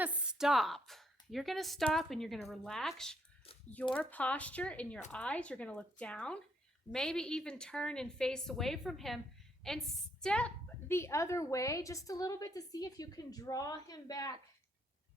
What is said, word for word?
stop. You're going to stop and you're going to relax your posture in your eyes. You're going to look down, maybe even turn and face away from him and step the other way just a little bit to see if you can draw him back